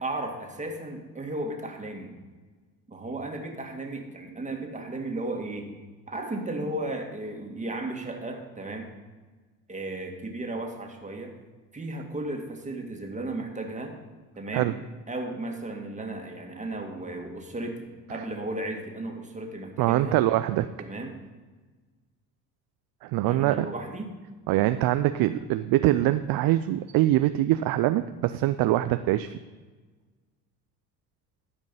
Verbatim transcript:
اعرف اساسا ايه هو بيت احلامي. ما هو انا بيت احلامي، يعني انا بيت احلامي اللي هو ايه، عارف انت اللي هو إيه، يا عم شقه تمام، آه، كبيره واسعه شويه، فيها كل الفاسيلتيز اللي انا محتاجها حلو. تمام. او مثلا اللي انا يعني انا و- واسرتي، قبل ما اقول عيلتي، انا واسرتي ما هو انت محتاجينها. لوحدك. تمام. احنا انا قلنا لوحدي. اه يعني انت عندك ال- البيت اللي انت عايزه، اي بيت يجي في احلامك، بس انت لوحدك تعيش فيه.